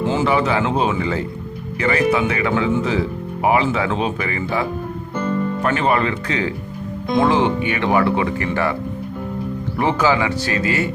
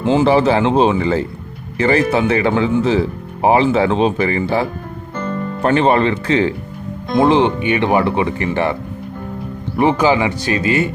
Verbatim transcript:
மூன்றாவது அனுபவ நிலை, இறை தந்தையிடமிருந்து ஆழ்ந்த அனுபவம் பெறுகின்றார். பணி வாழ்விற்கு முழு ஈடுபாடு கொடுக்கின்றார். லூக்கா நற்செய்தி